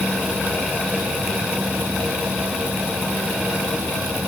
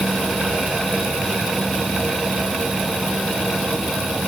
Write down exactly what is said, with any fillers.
(no speech)